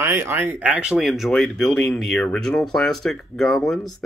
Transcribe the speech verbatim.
I, I actually enjoyed building the original plastic goblins.